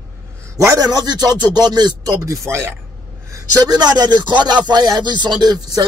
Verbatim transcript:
Why they not fit talk to God may stop the fire? Shebi now that they call that fire every Sunday